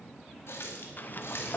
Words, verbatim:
(no speech)